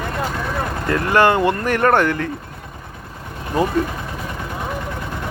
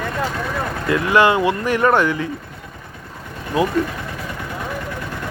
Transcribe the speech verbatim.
എല്ലാം ഒന്നും ഇല്ലടാ ഇതില് നോക്ക്.